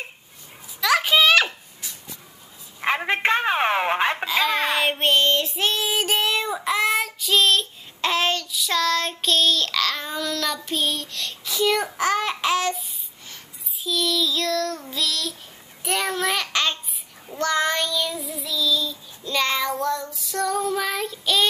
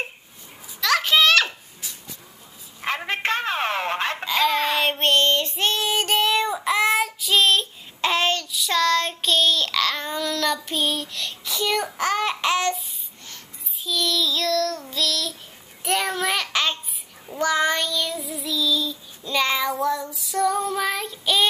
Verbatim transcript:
Okay. How did it go? I forgot. A, B, C, D, F, G, H, I, K, L, M, P, Q, R, S, T, U, V, W, X, Y, and Z. Now, so much.